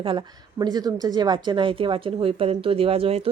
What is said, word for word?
झाला म्हणजे तुमचं जे वाचन आहे ते वाचन होईपर्यंत तो दिवा जो आहे तो